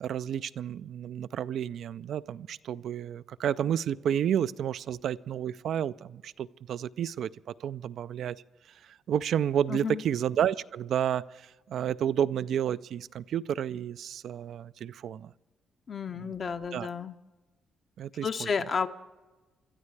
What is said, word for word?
различным н направлениям, да, там, чтобы какая-то мысль появилась, ты можешь создать новый файл, там, что-то туда записывать и потом добавлять. В общем, вот для Мгм. таких задач, когда, а, это удобно делать и с компьютера, и с, а, телефона. М, М, да, да-да-да. это Слушай, использую. а